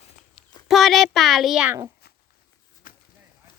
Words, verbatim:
พ่อได้ปลาหรือยัง